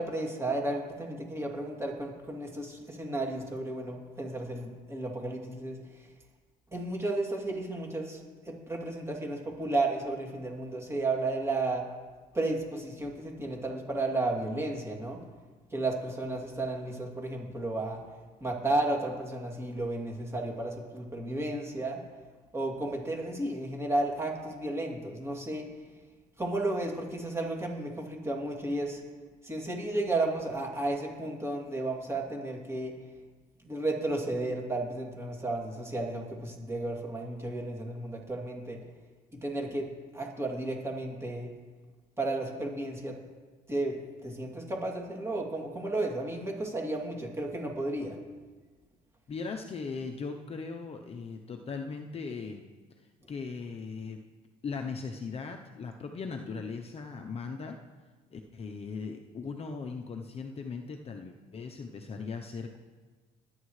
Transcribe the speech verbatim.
presa era algo que también te quería preguntar con, con estos escenarios sobre, bueno, pensarse en, en lo apocalipsis. En muchas de estas series, en muchas representaciones populares sobre el fin del mundo, se habla de la predisposición que se tiene tal vez para la violencia, ¿no? Que las personas están listas, por ejemplo, a matar a otra persona si lo ven necesario para su supervivencia, o cometer, sí, en general, actos violentos. No sé cómo lo ves, porque eso es algo que a mí me conflictúa mucho, y es, si en serio llegáramos a, a ese punto donde vamos a tener que retroceder tal vez dentro de nuestros avances sociales, aunque pues de igual forma hay mucha violencia en el mundo actualmente, y tener que actuar directamente para la supervivencia, ¿te, te sientes capaz de hacerlo? ¿Cómo, ¿Cómo lo ves? A mí me costaría mucho, creo que no podría. Vieras que yo creo eh, totalmente que la necesidad, la propia naturaleza manda. Eh, uno inconscientemente tal vez empezaría a hacer